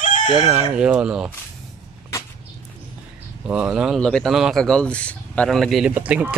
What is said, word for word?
Yan o, yun o. O, ano, lupit ano mga ka-golds. Parang naglilibot-lingit.